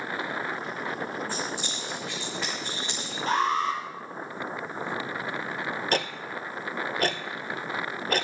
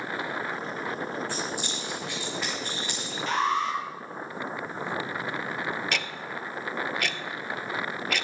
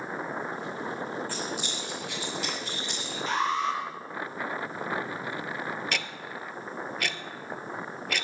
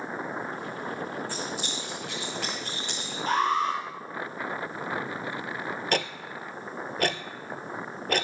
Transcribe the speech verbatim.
(no speech)